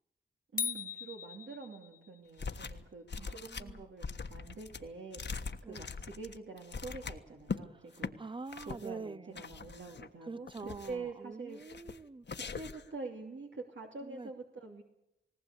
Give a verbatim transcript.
음 주로 만들어 먹는 편이에요. 저는 그 김치볶음밥을 이렇게 만들 때 그 막 네. 지글지글하는 소리가 있잖아요. 이제 그 아 고소한 네. 냄새가 막 올라오기도 하고 그때 그렇죠. 사실 음. 그때부터 이미 그 네. 과정에서부터 위